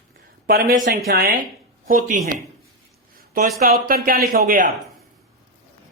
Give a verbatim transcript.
परमेय संख्याएं होती हैं। तो इसका उत्तर क्या लिखोगे आप?